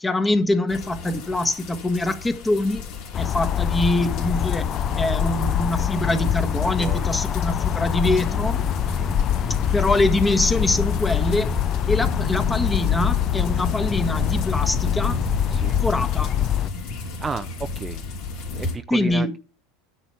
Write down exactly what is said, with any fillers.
chiaramente non è fatta di plastica come i racchettoni, è fatta di comunque è un, una fibra di carbonio piuttosto che una fibra di vetro, però le dimensioni sono quelle, e la, la pallina è una pallina di plastica forata. Ah, ok, è piccolina. Quindi